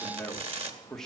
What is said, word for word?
and there for